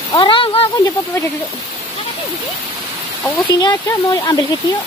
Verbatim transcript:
Orang, aku jemput aja dulu. Aku sini aja mau ambil video.